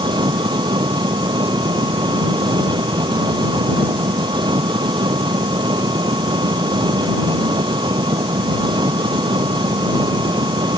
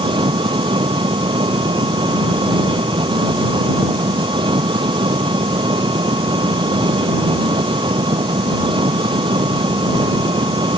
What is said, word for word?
(no speech)